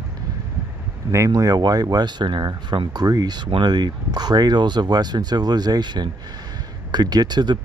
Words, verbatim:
namely a white Westerner from Greece, one of the cradles of Western civilization, could get to the